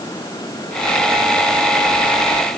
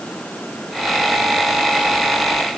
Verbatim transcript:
(no speech)